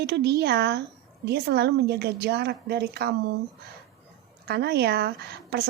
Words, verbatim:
Itu dia, dia selalu menjaga jarak dari kamu. Karena ya persoalan